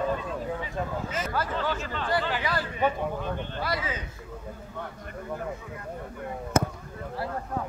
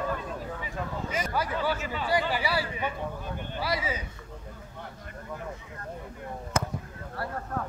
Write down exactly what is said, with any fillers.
Ajde, Košime, čekaj, ajde! Ajde! Ajde sam!